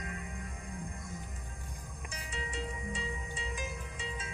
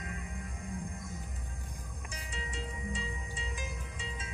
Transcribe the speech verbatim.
(no speech)